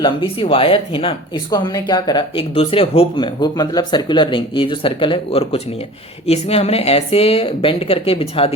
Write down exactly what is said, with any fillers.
लंबी सी वायर थी ना, इसको हमने क्या करा, एक दूसरे हुप में, हुप मतलब सर्कुलर रिंग, ये जो सर्कल है और कुछ नहीं है, इसमें हमने ऐसे बेंड करके बिछा दिया